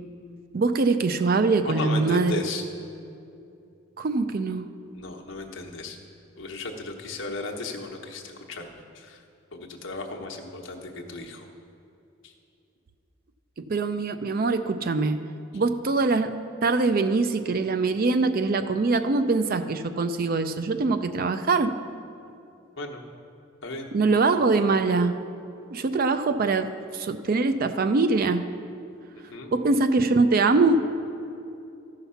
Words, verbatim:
¿Vos querés que yo hable Vos con no la me mamá de... entendés. ¿Cómo que no? No, no me entendés. Porque yo ya te lo quise hablar antes y vos no quisiste escucharme. Porque tu trabajo es más importante que tu hijo. Pero mi, mi amor, escúchame. Vos todas las tardes venís y querés la merienda, querés la comida. ¿Cómo pensás que yo consigo eso? Yo tengo que trabajar. Bueno, está bien. No lo hago de mala. Yo trabajo para sostener esta familia. ¿Vos pensás que yo no te amo?